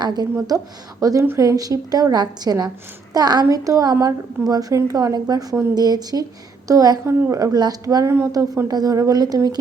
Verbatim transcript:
আগের মতো ওদের ফ্রেন্ডশিপটাও রাখছে না। তা আমি তো আমার বয়ফ্রেন্ডকে অনেকবার ফোন দিয়েছি, তো এখন লাস্টবারের মতো ফোনটা ধরে বলে, তুমি কি